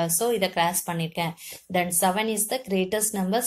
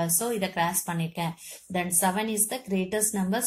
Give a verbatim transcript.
So, இதை cross பண்ணிருக்கேன். Then seven is the greatest number.